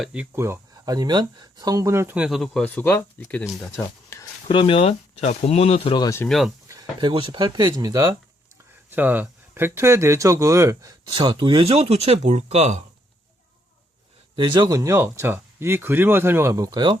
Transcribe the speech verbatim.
있고요. 아니면 성분을 통해서도 구할 수가 있게 됩니다. 자, 그러면 자 본문으로 들어가시면 백오십팔 페이지입니다. 자, 벡터의 내적을 자, 또 내적은 도대체 뭘까? 내적은요. 자, 이 그림을 설명해 볼까요?